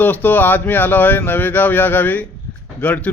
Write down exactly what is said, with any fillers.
दोस्तों आज मी आलो आहे नवेगाव या गावी गडचिरोली